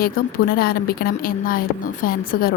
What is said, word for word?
വേഗം പുനരാരംഭിക്കണം എന്നായിരുന്നു ഫാൻസുകാരുടെ